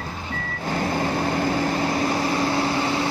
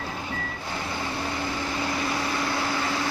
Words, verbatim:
(no speech)